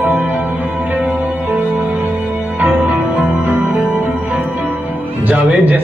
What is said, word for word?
Javed